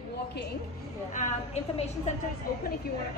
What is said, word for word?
walking. Yeah. Um, information center is open if you want to